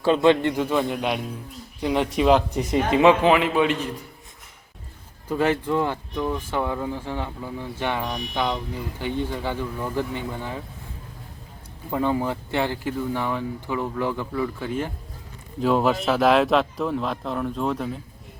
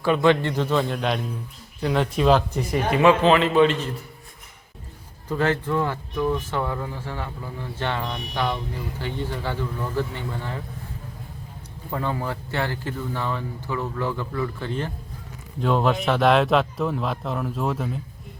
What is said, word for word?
કળબજ દીધું હતું અહીંયા ડાળીનું તે નથી વાગતી છે તેમાં પાણી બળી ગયું તો ગાઈ જો આજ તો સવારનો છે ને આપણને ઝાડા તાવ ને એવું થઈ ગયું છે કાજુ વ્લોગ જ નહીં બનાવ્યો પણ અમે અત્યારે કીધું નાવન થોડો વ્લોગ અપલોડ કરીએ જો વરસાદ આવ્યો તો આજ તો વાતાવરણ જુઓ તમે